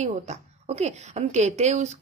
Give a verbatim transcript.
होता। ओके, हम कहते हैं उसको